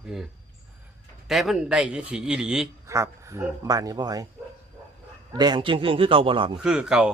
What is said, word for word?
แต่มันได้ยังสีอีหลีครับบ้านนี้บ่อยแดงจึงคือคือเก่าบ่หลอมคือเก่า